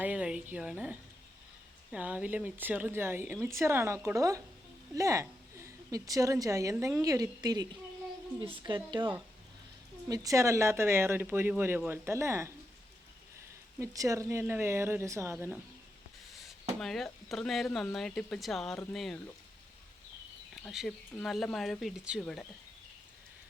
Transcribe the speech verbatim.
ചായ കഴിക്കുവാണ്. രാവിലെ മിച്ചറും ചായ. മിച്ചറാണോ കൂടോ അല്ലേ? മിച്ചറും ചായ. എന്തെങ്കിലും ഒരു ഇത്തിരി ബിസ്ക്കറ്റോ മിച്ചറല്ലാത്ത വേറൊരു പൊരി പൊരി പോലത്തെ അല്ലേ? മിച്ചറിന് തന്നെ വേറൊരു സാധനം. മഴ ഇത്ര നേരം നന്നായിട്ട് ഇപ്പം ചാറുന്നേ ഉള്ളൂ. പക്ഷെ നല്ല മഴ പിടിച്ചു ഇവിടെ.